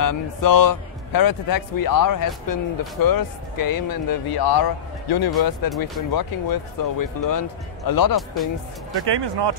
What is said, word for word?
Um, so Parrot Attacks V R has been the first game in the V R universe that we've been working with, so we've learned a lot of things. The game is not